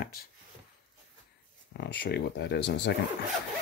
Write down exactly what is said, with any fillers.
I'll show you what that is in a second.